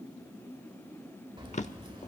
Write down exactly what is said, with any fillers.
(no speech)